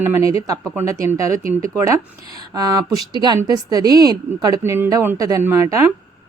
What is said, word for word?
అన్నం అనేది తప్పకుండా తింటారు. తింటూ కూడా పుష్టిగా అనిపిస్తుంది, కడుపు నిండా ఉంటుంది అన్నమాట.